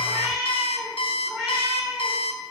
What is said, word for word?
(no speech)